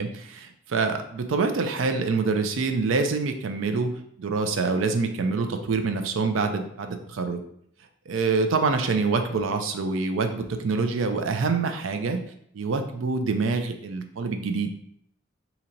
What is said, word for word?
فبطبيعة الحال المدرسين لازم يكمّلوا دراسة أو لازم يكمّلوا تطوير من نَفْسهم بعد بعد التخرُّج. آآ طبعًا عشان يواكبوا العصر ويواكبوا التكنولوجيا وأهم حاجة يواكبوا دماغ الطالب الجديد.